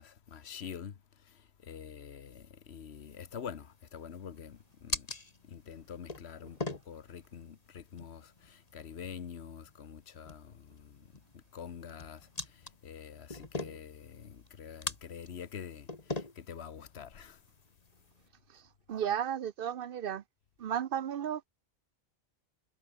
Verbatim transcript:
más chill. Eh, y está bueno, está bueno porque mm, intento mezclar un poco ritm, ritmos caribeños con muchas mm, congas, eh, así que cre creería que, que te va a gustar. Ya, de todas maneras, mándamelo